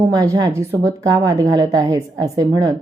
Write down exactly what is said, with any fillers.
तू माझ्या आजीसोबत का वाद घालत आहेस असे म्हणत